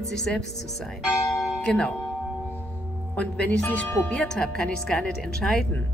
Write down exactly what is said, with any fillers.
sich selbst zu sein. Genau. Und wenn ich es nicht probiert habe, kann ich es gar nicht entscheiden.